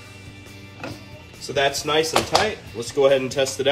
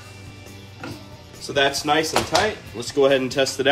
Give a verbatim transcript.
So that's nice and tight. Let's go ahead and test it out.